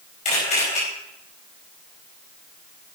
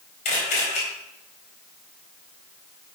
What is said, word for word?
(no speech)